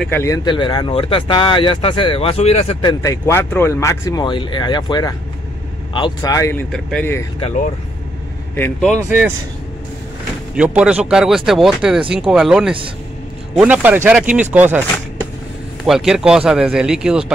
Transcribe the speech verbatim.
Caliente el verano. Ahorita está, ya está, se va a subir a setenta y cuatro el máximo allá afuera. Outside, el intemperie, el calor. Entonces, yo por eso cargo este bote de cinco galones. Una para echar aquí mis cosas. Cualquier cosa, desde líquidos para